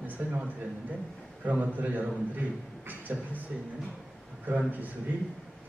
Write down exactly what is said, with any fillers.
설명을 드렸는데 그런 것들을 여러분들이 직접 할 수 있는 그런 기술이